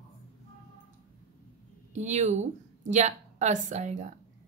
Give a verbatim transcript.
You या अस आएगा।